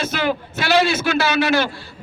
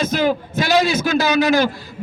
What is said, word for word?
సెలవు తీసుకుంటా ఉన్నాను.